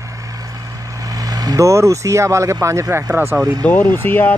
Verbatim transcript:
दो रूसी आ बल्कि पांच ट्रैक्टर आ सॉरी दो रूसी आ